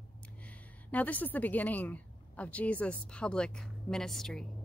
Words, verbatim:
Now, this is the beginning of Jesus' public ministry.